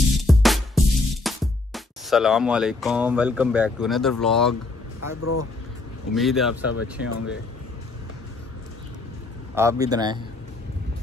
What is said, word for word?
अस्सलामुअलैकुम, welcome back to another vlog. Hi bro, उम्मीद है आप सब अच्छे होंगे। आप भी बनाएं।